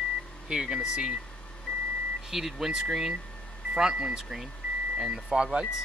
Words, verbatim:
Here you're going to see heated windscreen, front windscreen, and the fog lights.